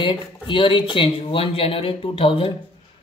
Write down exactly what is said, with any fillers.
Date year is changed one January two thousand